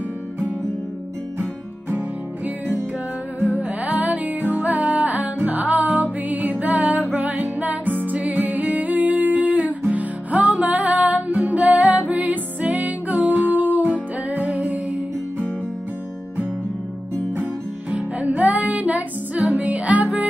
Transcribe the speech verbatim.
You go anywhere and I'll be there right next to you. Hold my hand every single day and lay next to me every